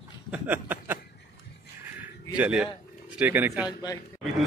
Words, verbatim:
चलिए stay connected.